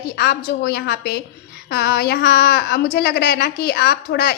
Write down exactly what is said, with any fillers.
कि आप जो हो यहाँ पे यहाँ मुझे लग रहा है ना कि आप थोड़ा